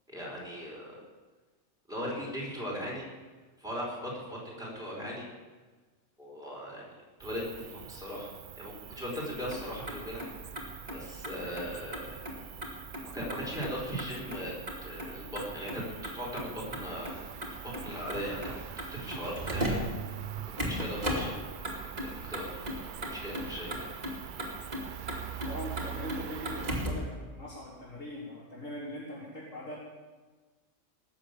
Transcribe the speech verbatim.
يعني اللي هو رجلي رجلي بتبقى وجعاني، فاقعد ألعب في بطن في بطني كمان بتبقى وجعاني، ويعني اتولدت منهم الصراحة، يعني ما كنتش بلتزم بيها الصراحة في البداية، بس آه، ما كان- ما كانش فيها إضافة في الجيم آه، البطن، يعني أنت كنت بتقعد تعمل بطن آه، بطن العادية، يعني كنت بتمشي على بطن، ما كانش فيها إضافة في الجيم، كنت كنت مش كده مش شايف. اه التمرين دي بالنسبة لك من أصعب التمارين، أو التمرين اللي أنت محتاج بعدها